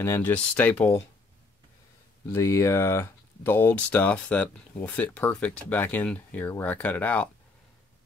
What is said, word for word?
and then just staple the uh, the old stuff that will fit perfect back in here where I cut it out.